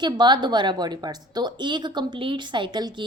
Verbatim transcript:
के बाद दोबारा बॉडी पार्ट्स। तो एक कंप्लीट साइकिल की